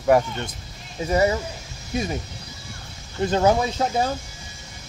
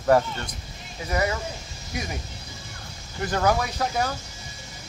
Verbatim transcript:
Passengers. Is there, excuse me, is the runway shut down?